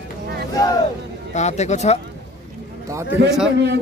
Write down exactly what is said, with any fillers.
तातेको छ तातेको छ